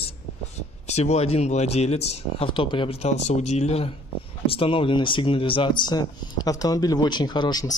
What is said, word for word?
Всего один владелец. Авто приобретался у дилера. Установлена сигнализация. Автомобиль в очень хорошем